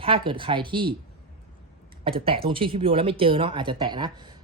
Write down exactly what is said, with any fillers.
ถ้าเกิดใครที่อาจจะแตะตรงชื่อคลิปวิดีโอแล้วไม่เจอเนาะอาจจะแตะนะ